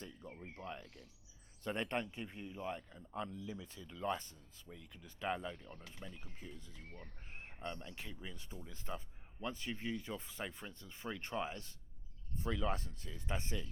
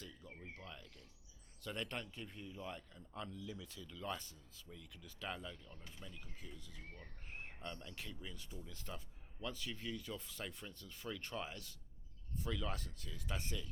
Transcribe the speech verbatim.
that you've got to rebuy it again. So they don't give you like an unlimited license where you can just download it on as many computers as you want um, and keep reinstalling stuff. Once you've used your, say for instance, three tries, three licenses, that's it.